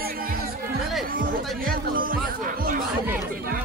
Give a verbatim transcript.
Dale, está bien, te lo paso.